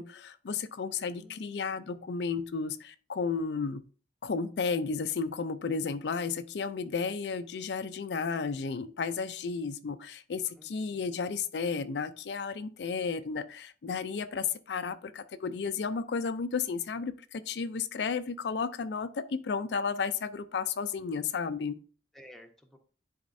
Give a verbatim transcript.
Você consegue criar documentos com com tags, assim, como por exemplo: "Ah, isso aqui é uma ideia de jardinagem, paisagismo, esse aqui é de área externa, aqui é a área interna", daria para separar por categorias e é uma coisa muito assim, você abre o aplicativo, escreve, coloca a nota e pronto, ela vai se agrupar sozinha, sabe? Certo.